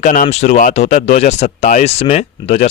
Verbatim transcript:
का नाम शुरुआत होता है दो हज़ार सत्ताईस में दो हज़ार